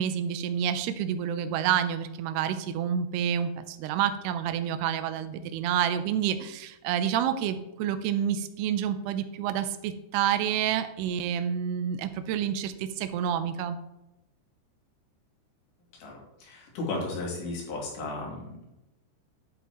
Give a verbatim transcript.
mesi invece mi esce più di quello che guadagno, perché magari si rompe un pezzo della macchina, magari il mio cane va dal veterinario, quindi, ehm, diciamo che quello che mi spinge un po' di più ad aspettare, ehm, è proprio l'incertezza economica. Chiaro. Tu quanto saresti disposta, mhmm